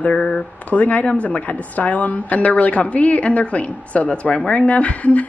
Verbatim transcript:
other clothing items and like had to style them, and they're really comfy and they're clean, so that's why I'm wearing them.